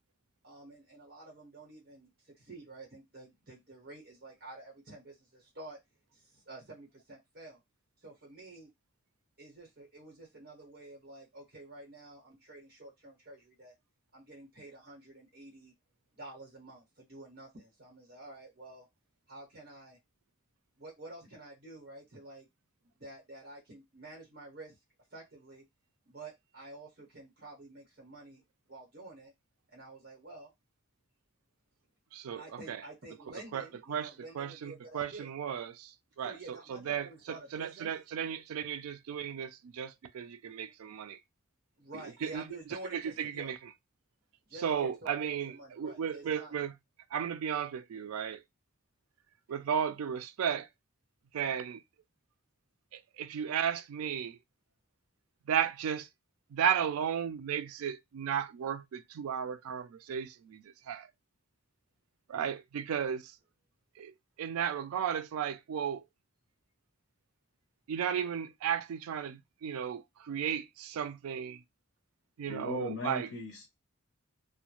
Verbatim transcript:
Um, and, and a lot of them don't even succeed, right? I think the, the, the rate is like out of every ten businesses start, uh, seventy percent fail. So for me, it's just a, it was just another way of like, okay, right now I'm trading short-term treasury debt. I'm getting paid one hundred eighty dollars a month for doing nothing. So I'm just like, all right, well, how can I, what what else can I do, right, to like that that I can manage my risk effectively, but I also can probably make some money while doing it. And I was like, well, so I think, okay. I think the, lending, the, the question, the question, the question was right. So, yeah, so, so then, so, so, that, so then, so then you, so then you're just doing this just because you can make some money, right? Just, yeah, just, just because you think you can make some. So, I mean, with, with, with, with I'm gonna be honest with you, right? With all due respect, then if you ask me, that just that alone makes it not worth the two-hour conversation we just had, right? Because in that regard, it's like, well, you're not even actually trying to, you know, create something, you know, like. Piece.